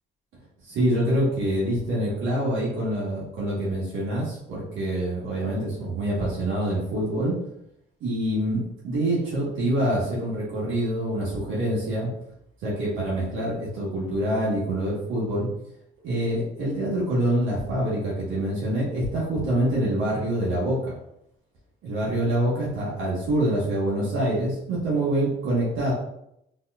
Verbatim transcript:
Sí, yo creo que diste en el clavo ahí con lo, con lo que mencionás, porque obviamente somos muy apasionados del fútbol. Y mm, de hecho te iba a hacer un recorrido, una sugerencia, ya que para mezclar esto cultural y con lo del fútbol, eh, el Teatro Colón, la fábrica que te mencioné, está justamente en el barrio de La Boca. El barrio de La Boca está al sur de la ciudad de Buenos Aires, no está muy bien conectado